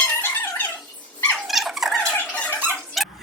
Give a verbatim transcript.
(no speech)